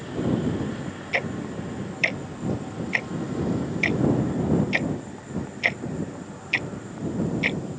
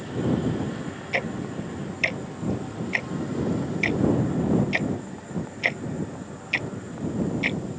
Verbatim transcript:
(no speech)